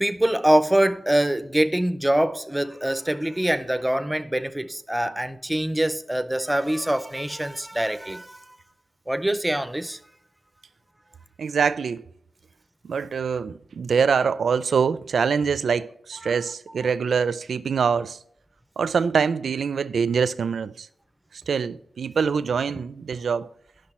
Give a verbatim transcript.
People offered uh, getting jobs with uh, stability and the government benefits uh, and changes uh, the service of nations directly. What do you say on this? Exactly. But uh, there are also challenges like stress, irregular sleeping hours, or sometimes dealing with dangerous criminals. Still, people who join this job